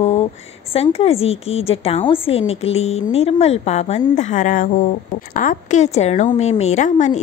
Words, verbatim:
हो, शंकर जी की जटाओं से निकली निर्मल पावन धारा हो। आपके चरणों में मेरा मन